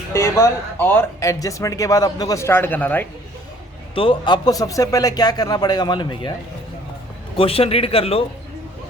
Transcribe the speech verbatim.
Table और adjustment के बाद अपने को स्टार्ट करना, राइट। तो आपको सबसे पहले क्या करना पड़ेगा मालूम है क्या? क्वेश्चन रीड कर लो,